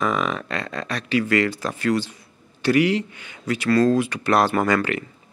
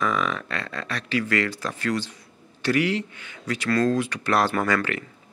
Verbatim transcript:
uh, activates the fuse three, which moves to plasma membrane.